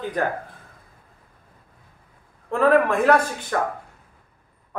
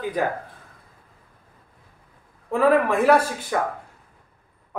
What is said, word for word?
की जाए। उन्होंने महिला शिक्षा